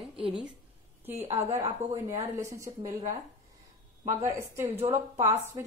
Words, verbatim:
Aries, कि अगर आपको कोई नया रिलेशनशिप मिल रहा है मगर स्टिल जो लोग पास्ट में